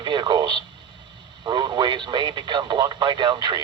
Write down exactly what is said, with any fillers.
vehicles. Roadways may become blocked by downed trees.